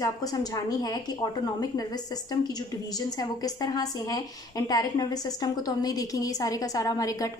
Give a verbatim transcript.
आपको समझानी है कि ऑटोनॉमिक नर्वस सिस्टम की जो डिविजन्स हैं वो किस तरह से हैं। एंटेरिक नर्वस सिस्टम को तो हम नहीं देखेंगे, ये सारे का सारा हमारे गट